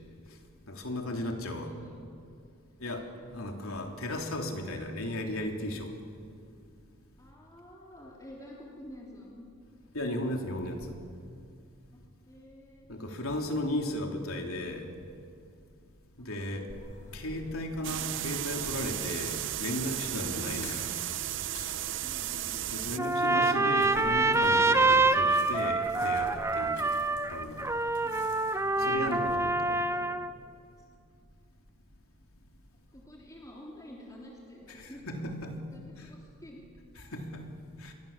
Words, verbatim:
なんかそんな感じになっちゃうわ。いや、なんかテラスハウスみたいな恋愛リアリティショー。ああ、え、外国のやつなの？いや、日本のやつ、日本のやつ。なんかフランスのニースが舞台で、で、携帯かな、携帯取られて連絡手段がない。連絡手段なしで